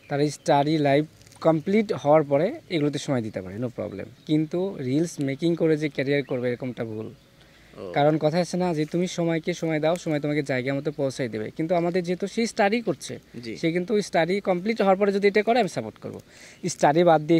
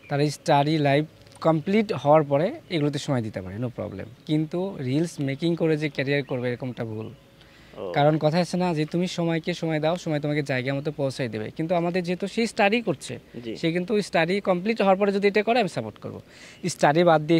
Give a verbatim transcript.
তারা study life complete হওয়ার পরে এগুলোতে সময় দিতে পারে, নো প্রবলেম। কিন্তু রিলস মেকিং করে যে ক্যারিয়ার করবে এরকমটা ভুল। কারণ কথা আছে না যে তুমি সময়কে সময় দাও, সময় তোমাকে জায়গা মতো পৌঁছাই দেবে। কিন্তু আমাদের যেহেতু সেই স্টাডি করছে, সে কিন্তু স্টাডি কমপ্লিট হওয়ার পরে যদি এটা করে আমি সাপোর্ট করবো। স্টাডি বাদ দিয়ে